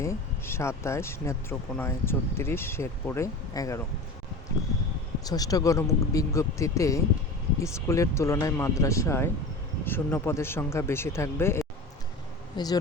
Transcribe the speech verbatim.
সাতাশ, নেত্রকোনায় ছত্রিশ, শেরপুরে এগারো। ষষ্ঠ গণবিজ্ঞপ্তিতে স্কুলের তুলনায় মাদ্রাসায় শূন্য পদের সংখ্যা বেশি থাকবে। এই জন্য